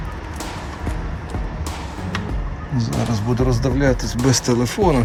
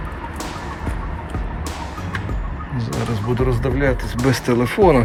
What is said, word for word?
Зараз буду роздивлятись без телефона.